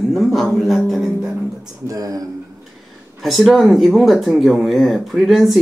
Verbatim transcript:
않는 마음을 나타낸다는 거죠. 네. 사실은 이분 같은 경우에 프리랜서